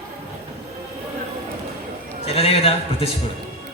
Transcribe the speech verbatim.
ജനദേവത പ്രത്യക്ഷപ്പെടും.